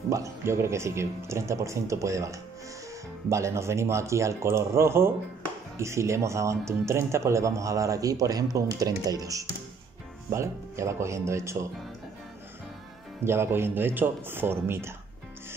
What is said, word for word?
Vale, yo creo que sí, que treinta por ciento puede valer. Vale, nos venimos aquí al color rojo y si le hemos dado ante un treinta, pues le vamos a dar aquí, por ejemplo, un treinta y dos. ¿Vale? Ya va cogiendo esto, ya va cogiendo esto formita.